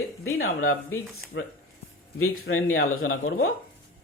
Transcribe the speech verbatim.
দিন আমরা big big sprain নিয়ে আলোচনা করব।